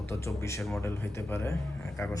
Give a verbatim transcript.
তো চব্বিশের মডেল হইতে পারে, কাগজ